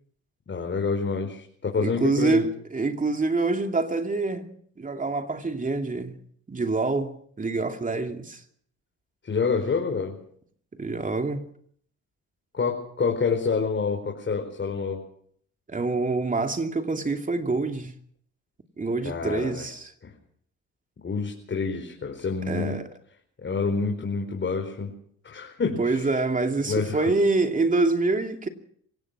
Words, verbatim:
Ah, legal demais. Tá fazendo o que por aí? Inclusive, inclusive hoje dá até de jogar uma partidinha de, de LoL, League of Legends. Você joga jogo, velho? Jogo. Qual, qual que era o seu Alan Wall? Qual que era o seu Alan Wall? É o máximo que eu consegui foi Gold. Gold Caraca, três. Gold três, cara. Isso é muito. É um Alan muito, muito baixo. Pois é, mas isso Mas foi em, em dois mil e quinze.